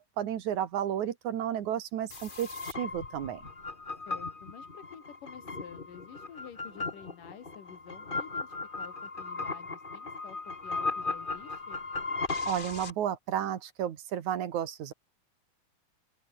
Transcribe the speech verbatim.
podem gerar valor e tornar o negócio mais competitivo também. Certo, mas para quem está começando, existe um jeito de treinar essa visão para identificar oportunidades sem só copiar o que já existe? Olha, uma boa prática é observar negócios